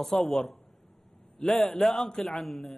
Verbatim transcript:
أصور لا لا أنقل عن